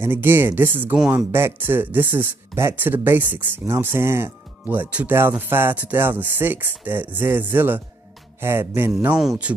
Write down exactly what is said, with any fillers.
And again, this is going back to, this is back to the basics. You know what I'm saying? What, two thousand five, two thousand six, that Zedzilla had been known to